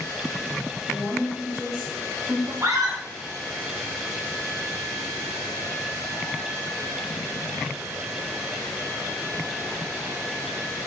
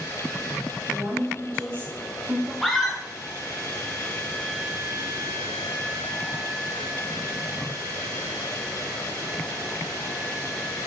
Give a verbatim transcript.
One just